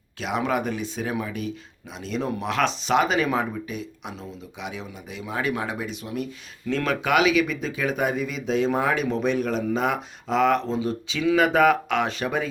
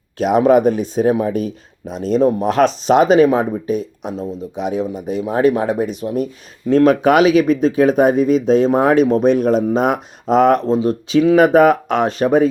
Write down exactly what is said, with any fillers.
ಕ್ಯಾಮ್ರಾದಲ್ಲಿ ಸೆರೆ ಮಾಡಿ ನಾನೇನೋ ಮಹಾ ಸಾಧನೆ ಮಾಡಿಬಿಟ್ಟೆ ಅನ್ನೋ ಒಂದು ಕಾರ್ಯವನ್ನು ದಯಮಾಡಿ ಮಾಡಬೇಡಿ ಸ್ವಾಮಿ. ನಿಮ್ಮ ಕಾಲಿಗೆ ಬಿದ್ದು ಕೇಳ್ತಾ ಇದ್ದೀವಿ, ದಯಮಾಡಿ ಮೊಬೈಲ್ಗಳನ್ನು ಆ ಒಂದು ಚಿನ್ನದ ಆ ಶಬರಿ